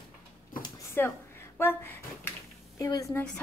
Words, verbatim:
So, well, it was nice talking.